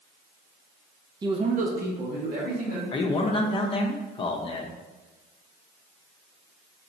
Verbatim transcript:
He was one of those people who do everything that... Are you warm enough down there? called Ned.